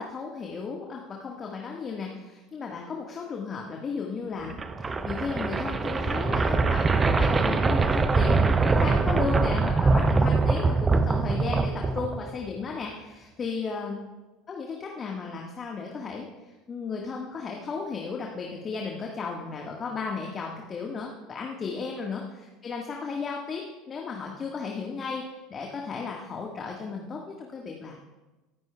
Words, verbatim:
thấu hiểu, ờ, và không cần phải nói nhiều nè. Nhưng mà bạn có một số trường hợp là ví dụ như là nhiều khi là người thân chưa thấy là thất vọng á, tại vì nhiều khi là kiếm tiền chưa tháng có lương nè, hoặc là quá trình thăng tiến thì cũng phải cần thời gian để tập trung và xây dựng nó nè. Thì, ờ, có những cái cách nào mà làm sao để có thể người thân có thể thấu hiểu, đặc biệt là khi gia đình có chồng nè, rồi có ba mẹ chồng các kiểu nữa, và anh chị em rồi nữa, thì làm sao có thể giao tiếp nếu mà họ chưa có thể hiểu ngay để có thể là hỗ trợ cho mình tốt nhất trong cái việc làm?